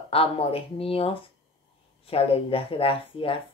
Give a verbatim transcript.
amores míos, ya le doy las gracias